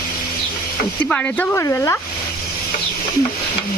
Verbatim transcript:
উঠতে পারে তো ভোরবেলা।